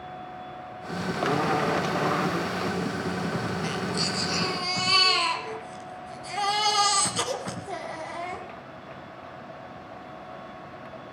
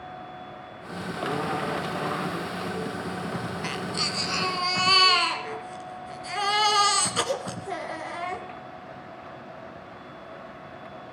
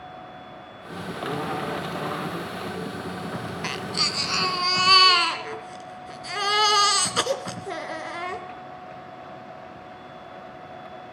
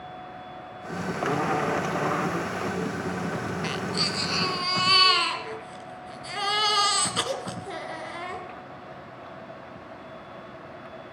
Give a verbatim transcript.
(no speech)